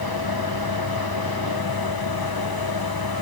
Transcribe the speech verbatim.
(no speech)